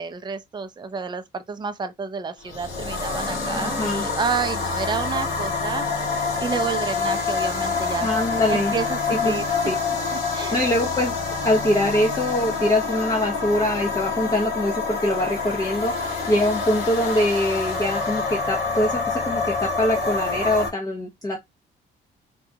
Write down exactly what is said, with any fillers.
el resto, o sea, de las partes más altas de la ciudad terminaban acá y, Ajá. ay, no, era una cosa. Y luego el drenaje, obviamente, ya Ándale, empieza sí, sí, sí. No, y luego pues al tirar eso, tiras una basura y se va juntando, como dices, porque lo va recorriendo, llega un punto donde ya como que tapa, toda esa cosa como que tapa la coladera o tal, la